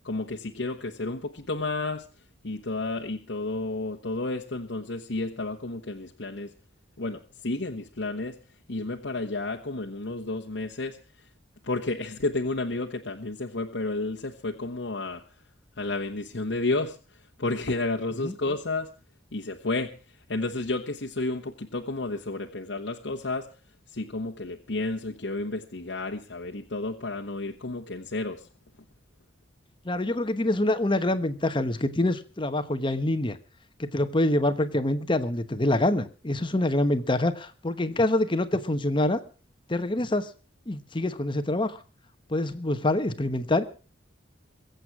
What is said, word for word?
como que sí quiero crecer un poquito más y, toda, y todo, todo esto, entonces sí estaba como que en mis planes, bueno, siguen mis planes, irme para allá como en unos dos meses, porque es que tengo un amigo que también se fue, pero él se fue como a, a la bendición de Dios, porque agarró sus cosas y se fue. Entonces yo que sí soy un poquito como de sobrepensar las cosas, sí como que le pienso y quiero investigar y saber y todo para no ir como que en ceros. Claro, yo creo que tienes una, una gran ventaja, Luis, que tienes un trabajo ya en línea, que te lo puedes llevar prácticamente a donde te dé la gana. Eso es una gran ventaja, porque en caso de que no te funcionara, te regresas y sigues con ese trabajo. Puedes buscar, experimentar